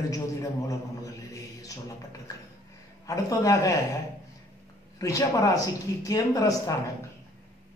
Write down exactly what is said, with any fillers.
ஜோதிட மூல நூல்களிலே சொல்லப்பட்டிருக்கிறது. அடுத்ததாக ரிஷபராசிக்கு கேந்திர ஸ்தானங்கள்